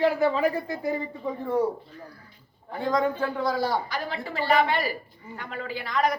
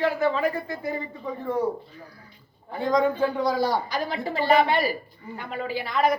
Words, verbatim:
வணக்கத்தை தெரிவித்துக் கொள்கிறோம். அனைவரும் சென்று வரலாம். அது மட்டும் இல்லாமல் நம்மளுடைய நாடக